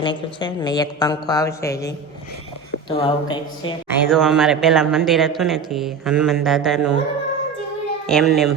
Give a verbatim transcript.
નાખ્યું છે ને એક પંખો આવશે હજી. તો આવું કંઈક છે. અહીં જો અમારે પેલા મંદિર હતું ને હનુમાન દાદાનું એમને